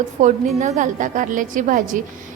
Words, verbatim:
फोडणी न घालता कारल्याची भाजी